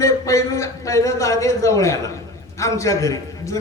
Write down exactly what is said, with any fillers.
पहिल्या पहिल्या दादे जवळ आला आमच्या घरी.